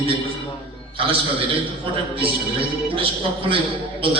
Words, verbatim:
খালাস পাবে, এটা কিন্তু কঠোর ডিসিশন, এটা কিন্তু পুলিশ কখনোই বলতে